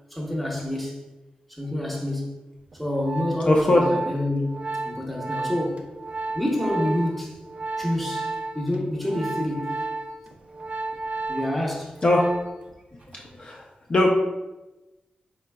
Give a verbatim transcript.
something has missed, something has missed. So you know all Of those ones are course. very important now. So which one will you ch- choose between between the three you are asked? No, no.